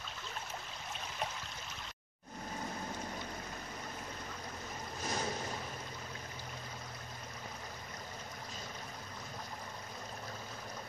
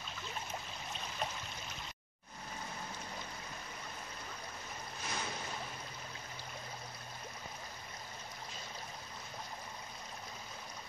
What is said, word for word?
(no speech)